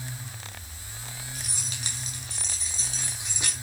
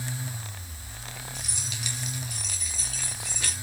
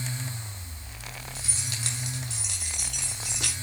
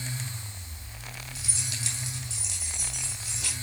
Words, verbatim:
(no speech)